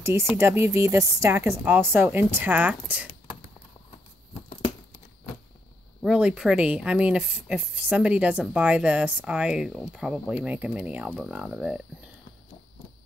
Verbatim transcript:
D C W V, this stack is also intact. Really pretty. I mean, if, if somebody doesn't buy this, I will probably make a mini album out of it.